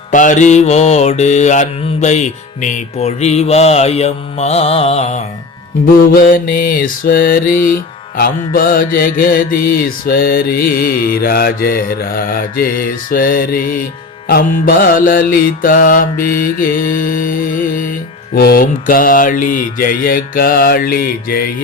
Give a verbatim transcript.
பரிவோடு அன்பை நீ பொழிவாயம்மா. புவனேஸ்வரி அம்பா ஜெகதீஸ்வரி ராஜராஜேஸ்வரி அம்பா லலிதாம்பிகே. ஓம் காளி ஜெய காளி ஜெய